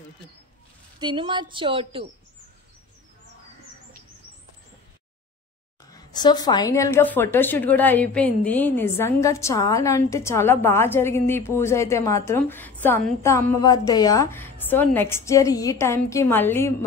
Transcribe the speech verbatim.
తినుమ చోటు. సో ఫైనల్గా ఫోటోషూట్ కూడా అయిపోయింది. నిజంగా చాలా అంటే చాలా బాగా జరిగింది ఈ పూజ అయితే మాత్రం. సో అంతా అమ్మవారి దయ. సో నెక్స్ట్ ఇయర్ ఈ టైంకి మళ్ళీ